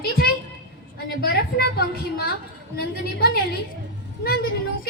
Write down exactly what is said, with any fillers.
થઈ અને બરફના પંખીમાં નંદની બનેલી નંદનીનું